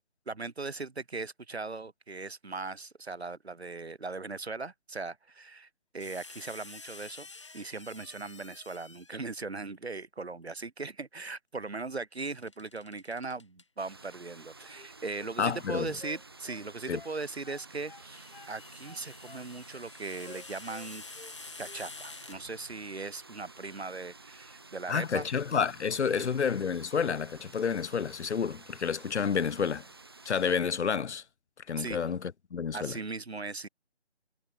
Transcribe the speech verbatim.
lamento decirte que he escuchado que es más, o sea, la, la de, la de Venezuela, o sea, eh, aquí se habla mucho de eso y siempre mencionan Venezuela, nunca mencionan eh, Colombia. Así que, por lo menos de aquí, República Dominicana, van perdiendo. Eh, lo que sí Ah, te puedo pero decir, sí, lo que sí te sí. puedo decir es que aquí se come mucho lo que le llaman cachapa. No sé si es una prima de, de la Ah, arepa. cachapa. Eso, eso es de, de Venezuela. La cachapa es de Venezuela, sí, seguro. Porque la escuchaba en Venezuela. O sea, de venezolanos. Porque Sí, nunca, nunca en así Venezuela. mismo es.